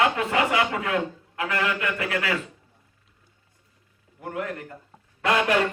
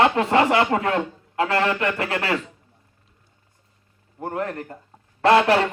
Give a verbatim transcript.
hapo sasa, hapo ndio ameyatekelezwa. Baba